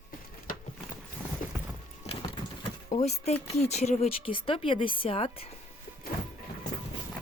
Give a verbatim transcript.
Ось такі черевички сто п'ятдесят.